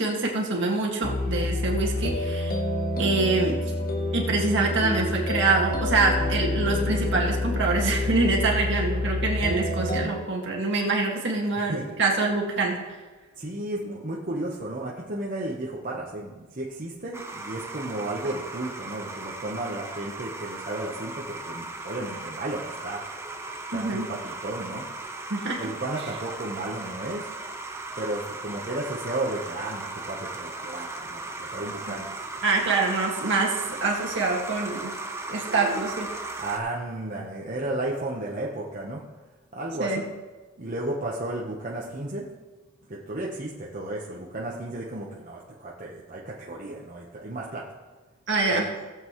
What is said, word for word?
se consume mucho de ese whisky eh, y precisamente también fue creado, o sea, el, los principales compradores en esa región, creo que ni en Escocia lo compran, me imagino que es el mismo caso del Buchan. Sí, es muy curioso, ¿no? Aquí también hay viejo parras, ¿eh? Sí existe y es como algo de culto, ¿no? Que lo toma la gente que le sabe el asunto, porque obviamente malo está, está uh-huh. un patitón, ¿no? El pana tampoco malo no es, pero como que era asociado de ah, no, que pasa con el plan. Ah, claro, más, más asociado con estatus, sí. Anda, era el iPhone de la época, ¿no? Algo sí. así. Y luego pasó el Buchanan quince. Que todavía existe todo eso, el Buchanan quince de como que no, este cuate, hay categoría, ¿no? Hay, hay más plata. Ah, ya.